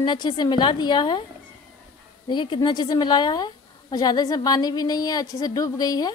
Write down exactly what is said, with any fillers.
अच्छे से मिला दिया है, देखिए कितना अच्छे से मिलाया है और ज़्यादा इसमें पानी भी नहीं है, अच्छे से डूब गई है।